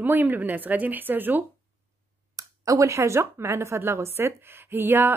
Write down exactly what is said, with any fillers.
المهم البنات غادي نحتاجو اول حاجه معنا في هاد لاغوسيت هي